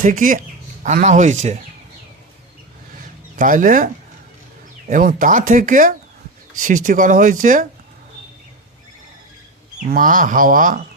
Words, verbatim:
থেকে আনা হয়েছে, তাহলে এবং তা থেকে সৃষ্টি করা হয়েছে মা হাওয়া